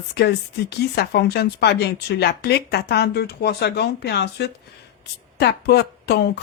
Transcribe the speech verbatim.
Parce que le sticky, ça fonctionne super bien. Tu l'appliques, t'attends deux trois secondes, puis ensuite, tu tapotes ton